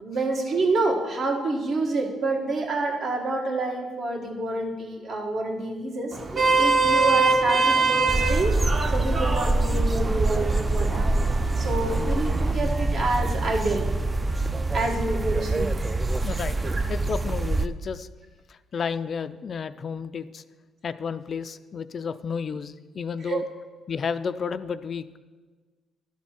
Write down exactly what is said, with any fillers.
Means we know how to use it, but they are uh, not allowing for the warranty uh, warranty reasons. If you are starting those things, so we will not giving you the warranty for that. So we need to keep it as idle, as you mentioned. Right. It's of no use. It's just lying at, at home. It's at one place, which is of no use. Even though we have the product, but we